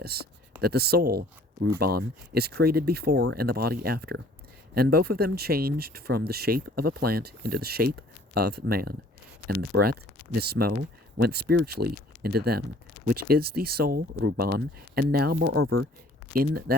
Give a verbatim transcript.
that the soul, Ruban, is created before and the body after, and both of them changed from the shape of a plant into the shape of man, and the breath, Nismo, went spiritually into them, which is the soul, Ruban, and now, moreover, in that